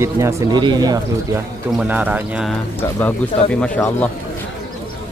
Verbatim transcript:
Masjidnya sendiri ini ya, itu menaranya nggak bagus tapi masya Allah